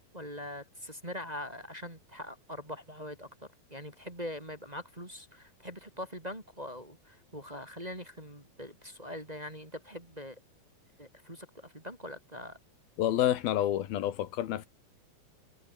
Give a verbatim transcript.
ولا تستثمرها ع- عشان تحقق ارباح وعوائد اكتر؟ يعني بتحب ما يبقى معاك فلوس تحب تحطها في البنك و... وخلينا نختم ب- بالسؤال ده، يعني انت بتحب فلوسك تبقى في البنك ولا ت... والله احنا لو احنا لو فكرنا